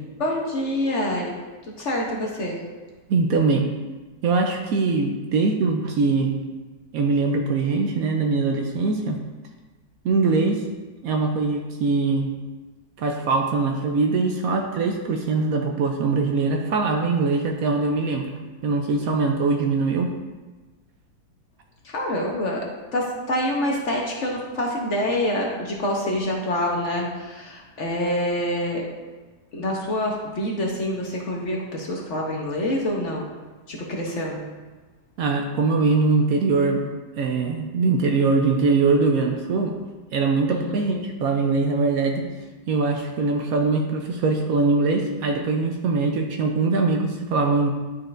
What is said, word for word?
Bom dia, tudo certo e você? Sim, também. Eu acho que desde o que eu me lembro por gente, né, da minha adolescência, inglês é uma coisa que faz falta na nossa vida e só três por cento da população brasileira falava inglês até onde eu me lembro. Eu não sei se aumentou ou diminuiu. Caramba, tá, tá aí uma estética que eu não faço ideia de qual seja atual, né? É, na sua vida, assim, você convivia com pessoas que falavam inglês ou não? Tipo, crescendo? Ah, como eu venho no interior, é, do interior do interior do Rio Grande do Sul, era muita pouca gente que falava inglês, na verdade. Eu acho que eu lembro só dos meus professores falando inglês, aí depois no ensino médio eu tinha alguns amigos que falavam